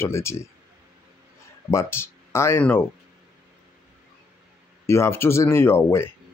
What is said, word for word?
opportunity. But I know you have chosen your way